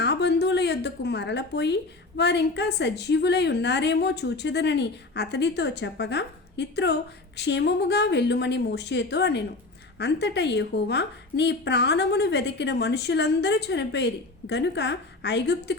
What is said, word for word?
నా బంధువుల యొద్దకు మరలపోయి వారింకా సజీవులై ఉన్నారేమో చూచెదనని అతనితో చెప్పగా, ఇత్రో క్షేమముగా వెళ్ళుమని మోషేతో అనెను. అంతటా యెహోవా, నీ ప్రాణమును వెతికిన మనుషులందరూ చనిపోయిరి గనుక ఐగుప్తుకు